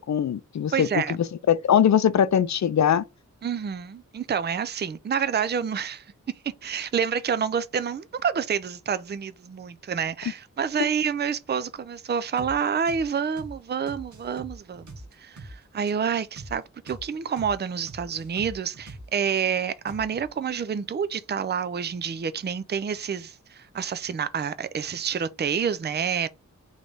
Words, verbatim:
Com que você Pois o que é. você prete onde você pretende chegar? Uhum. Então, é assim, na verdade eu não lembra que eu não gostei não nunca gostei dos Estados Unidos muito, né, mas aí o meu esposo começou a falar: "Ai, vamos, vamos, vamos, vamos". Aí eu: "Ai, que saco", porque o que me incomoda nos Estados Unidos é a maneira como a juventude tá lá hoje em dia, que nem tem esses assassina ah, esses tiroteios, né,